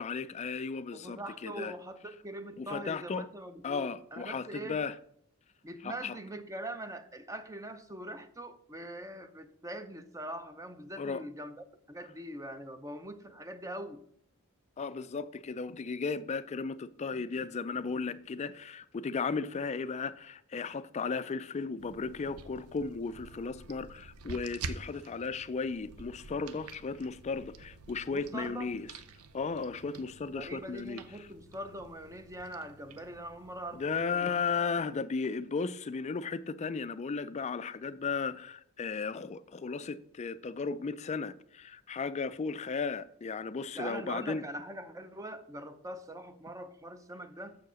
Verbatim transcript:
عليك، ايوه بالظبط وفتحته كده. وحطيت كريمة طهي زي ما انت وفتحته، ما بتقول. اه انا بس وحطيت ايه، بقى. ح- متمزج حط بالكلام. انا الاكل نفسه وريحته ب- بتتعبني الصراحه، فاهم؟ بالذات را- الجمبري والحاجات دي، يعني بموت في الحاجات دي قوي. اه بالظبط كده. وتيجي جايب بقى كريمه الطهي ديت زي ما انا بقول لك كده، وتيجي عامل فيها ايه بقى، آه، حاطط عليها فلفل وبابريكا وكركم وفلفل اسمر، وتيجي حاطط عليها شويه مستردة، شويه مستردة وشويه مستردة؟ مايونيز. اه آه، شويه مستردة شويه غريبه دي، مين مايونيز. يحط مستردة ومايونيز يعني على الجمبري؟ ده انا اول مره اعرف الحاجه دي. ده ده بيبص بينقله في حتة تانية. انا بقول لك بقى على حاجات بقى، آه، خ- خلاصة آه، تجارب مئة سنة، حاجة فوق الخيال يعني. بص لا بقى انا اللي اقول لك وبعدين. على حاجه حلوه جربتها الصراحه في مره في حوار السمك ده.